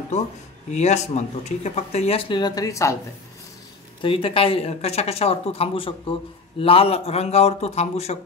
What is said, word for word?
तो यस म्हणतो, ठीक आहे. फक्त यस लिहिलं तरी चालतंय. तर इथं काय कशा कशावर तू थांबू शकतो, लाल रंगावर तू थांबू शकतो.